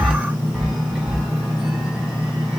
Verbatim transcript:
(no speech)